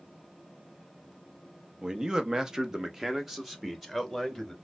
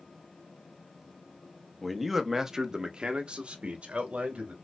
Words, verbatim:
When you have mastered the mechanics of speech outlined in the